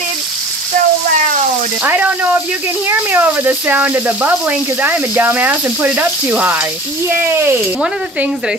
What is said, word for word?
so loud. I don't know if you can hear me over the sound of the bubbling because I am a dumbass and put it up too high. Yay! One of the things that I